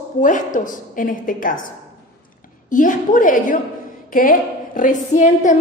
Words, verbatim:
puestos en este caso. Y es por ello que recientemente